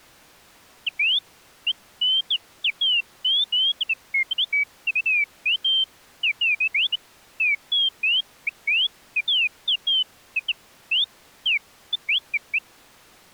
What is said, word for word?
(no speech)